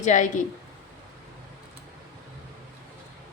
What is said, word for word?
जाएगी।